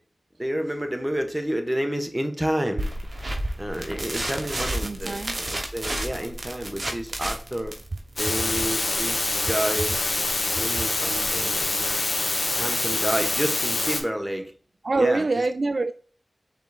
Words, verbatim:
Do you remember the movie? I tell you, the name is In Time. Uh, In In Time is one of In the, time. of the yeah, In Time with this actor, the this guy, name is something, handsome guy, Justin Timberlake. Oh, Yeah, really? this I've never.